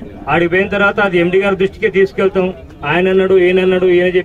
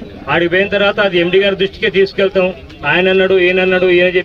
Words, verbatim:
ఆడికి పోయిన తర్వాత అది ఎండి గారి దృష్టికే తీసుకెళ్తాం. ఆయన అన్నాడు, ఈయన అన్నాడు, ఈయన